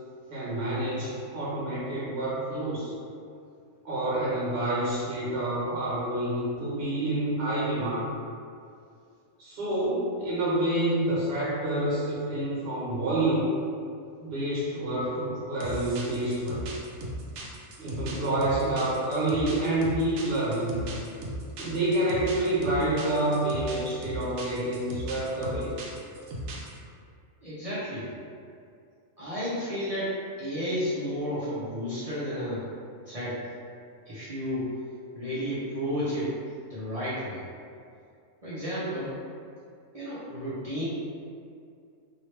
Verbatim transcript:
can manage automated workflows or analyze data are going to be in high demand. So, in a way, the sector is shifting from volume based work to value based work. If employees adopt early and keep learning, they can actually ride the wave instead of getting swept away. Exactly. I feel that A I is more of a booster than a threat if you really approach it the right way. For example, you know, routine